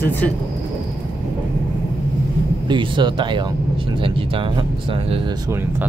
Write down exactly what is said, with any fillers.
四次，绿色带哦，新成绩单三十四树林发。